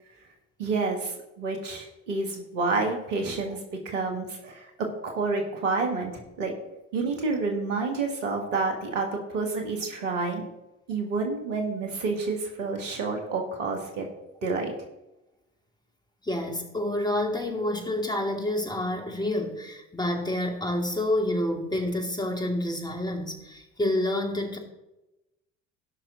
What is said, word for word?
Yes, which is why patience becomes a core requirement. Like, you need to remind yourself that the other person is trying, even when messages feel short or calls get delayed. Yes, overall the emotional challenges are real, but they are also, you know, build a certain resilience. You learn to